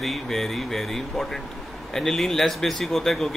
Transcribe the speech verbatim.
Very very very important. Aniline less basic होता है क्योंकि